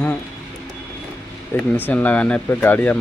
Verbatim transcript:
एक निशान लगाने पे गाड़ी